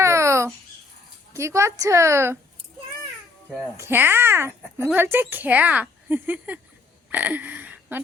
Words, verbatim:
কি করছো? খ্যা বলছে খ্যা।